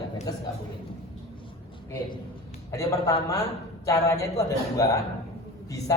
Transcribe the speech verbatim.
diabetes nggak boleh. Oke, jadi yang pertama caranya itu ada dua, bisa